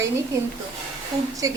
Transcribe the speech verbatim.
কিন্তু